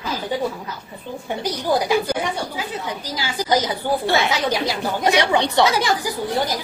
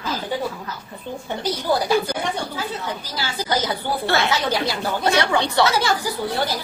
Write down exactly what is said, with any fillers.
水对肚很好，很舒服，很利落的感觉。它是有它是肯丁啊，是可以很舒服，对，它又凉凉的，因为它不容易走。它的料子是属于有点。